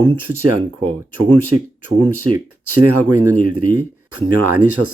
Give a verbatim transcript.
멈추지 않고 조금씩 조금씩 진행하고 있는 일들이 분명 아니셨을